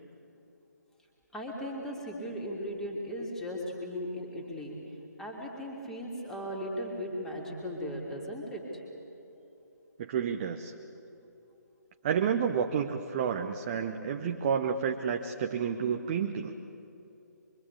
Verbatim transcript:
I think the secret ingredient is just being in Italy. Everything feels a little bit magical there, doesn't it? It really does. I remember walking through Florence, and every corner felt like stepping into a painting.